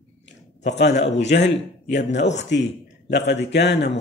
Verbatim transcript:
فقال أبو جهل: يا ابن أختي، لقد كان